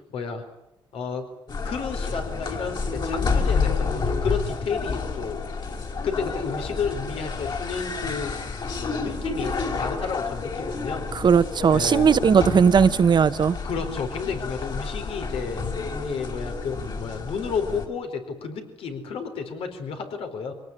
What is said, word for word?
뭐야 어 그릇이라든가 이런 장소에 대해서 그런 디테일이 있고 그때 그때 음식을 음미할 때 쓰는 그 느낌이 다른 사람하고 좀 느끼거든요. 그렇죠. 심미적인 것도 굉장히 중요하죠. 그렇죠. 굉장히 중요하고 음식이 이제 이게 뭐야 그 뭐야 눈으로 보고 이제 또 그 느낌 그런 것들이 정말 중요하더라고요.